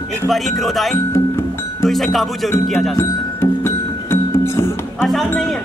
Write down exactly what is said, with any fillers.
एक बार ये क्रोध आए तो इसे काबू जरूर किया जा सकता है। आसान नहीं है।